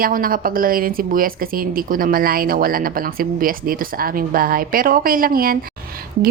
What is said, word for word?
Ako nakapaglagay ng sibuyas kasi hindi ko na malayan na wala na palang sibuyas dito sa aming bahay. Pero okay lang yan.